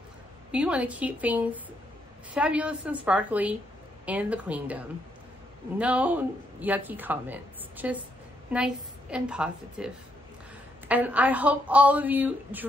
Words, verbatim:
We want to keep things fabulous and sparkly in the queendom. No yucky comments, just nice and positive. And I hope all of you